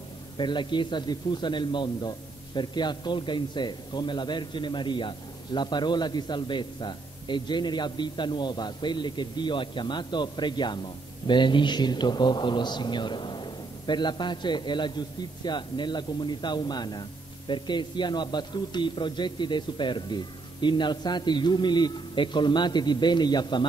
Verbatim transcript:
per la Chiesa diffusa nel mondo, perché accolga in sé, come la Vergine Maria, la parola di salvezza e generi a vita nuova quelli che Dio ha chiamato, preghiamo. Benedici il tuo popolo, Signore. Per la pace e la giustizia nella comunità umana, perché siano abbattuti i progetti dei superbi, innalzati gli umili e colmati di bene gli affamati,